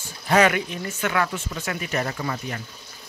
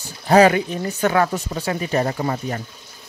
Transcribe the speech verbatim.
hari ini seratus persen tidak ada kematian.